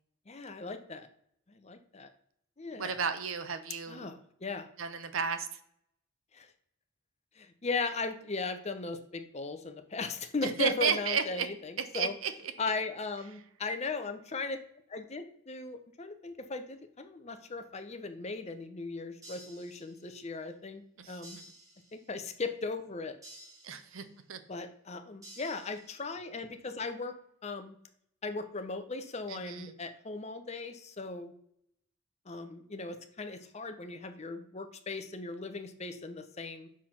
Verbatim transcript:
Yeah, I like that. I like that. What Yeah. about you? Have you Oh, yeah. done in the past? Yeah, I've yeah, I've done those big goals in the past, and they never amount to anything, so I, um I know, I'm trying to I did do I'm trying to think if I did it I'm not sure if I even made any New Year's resolutions this year, I think, um I think I skipped over it. But, um, yeah, I try and because I work, um I work remotely, so I'm Mhm. at home all day, so, um, you know, it's kinda it's hard when you have your workspace and your living space in the same